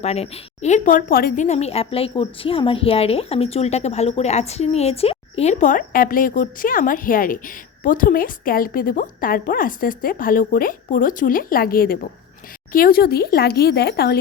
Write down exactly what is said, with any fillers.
পারেন। এরপর পরের দিন আমি অ্যাপ্লাই করছি আমার হেয়ারে। আমি চুলটাকে ভালো করে আঁচড়ে নিয়েছি। এরপর অ্যাপ্লাই করছি আমার হেয়ারে। প্রথমে স্ক্যাল্পে দেব, তারপর আস্তে আস্তে ভালো করে পুরো চুলে লাগিয়ে দেব। কেউ যদি লাগিয়ে দেয় তাহলে